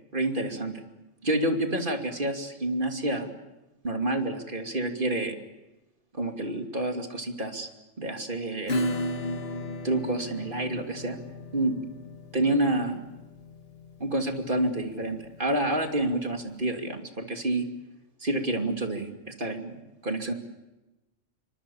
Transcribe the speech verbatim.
re interesante. Yo, yo, yo pensaba que hacías gimnasia normal, de las que sí requiere como que el, todas las cositas de hacer trucos en el aire, lo que sea. Tenía una, un concepto totalmente diferente. Ahora, ahora tiene mucho más sentido, digamos, porque sí, sí requiere mucho de estar en conexión.